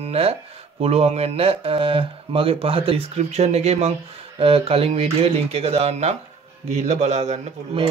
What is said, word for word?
පුළුවන් වෙන්න මගේ පහත ඩිස්ක්‍රිප්ෂන් එකේ මම කලින් වීඩියෝයේ link එක දාන්නම් ගිහිල්ලා බලා ගන්න පුළුවන්